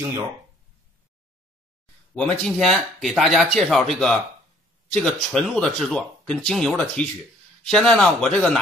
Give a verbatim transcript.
精油。我们今天给大家介绍这个这个纯露的制作跟精油的提取。现在呢，我这个拿